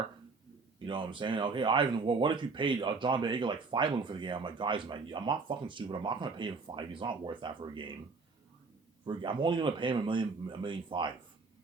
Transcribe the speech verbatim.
You know what I'm saying? Okay, Ivan, well, what if you paid uh, John Boyega like five million for the game? I'm like, guys, man, I'm not fucking stupid. I'm not gonna pay him five. He's not worth that for a game. For I'm only gonna pay him a million, a million five.